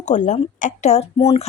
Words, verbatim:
করলাম একটা মন